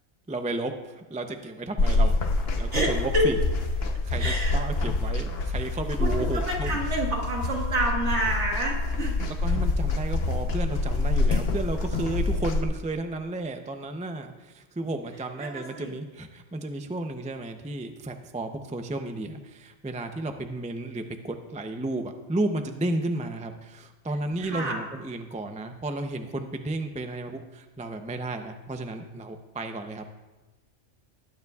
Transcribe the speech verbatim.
เราไปลบเราจะเก็บไว้ทำไมเราเราก็ต้องลบสิใครจะกล้าเก็บไว้ใครเข้าไปดูโอ้โหก็เป็นครั้งหนึ่งของความทรงจำนะแล้วก็ให้มันจำได้ก็พอเพื่อนเราจำได้อยู่แล้วเพื่อนเราก็เคยทุกคนมันเคยทั้งนั้นแหละตอนนั้นน่ะคือผมจำได้เลยมันจะมีมันจะมีช่วงหนึ่งใช่ไหมที่แฟลตฟอร์มพวกโซเชียลมีเดียเวลาที่เราไปเมนหรือไปกดไลค์รูปอะรูปมันจะเด้งขึ้นมาครับตอนนั้นนี่เราเห็นคนอื่นก่อนนะพอเราเห็นคนไปเด้งไปอะไรมาปุ๊บเราแบบไม่ได้นะเพราะฉะนั้นเราไปก่อนเลยครับ